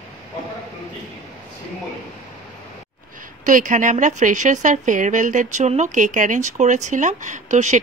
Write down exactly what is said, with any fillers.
তো এখানে আমরা ফ্রেশার্স আর ফেয়ারওয়েলদের জন্য কেক অ্যারেঞ্জ করেছিলাম, তো